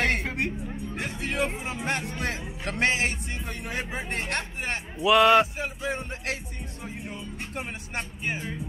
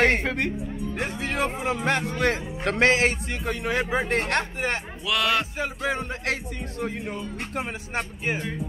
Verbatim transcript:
This video for the match with the May eighteenth, cause you know his birthday after that. What? We celebrate on the eighteenth, so you know we coming to snap again.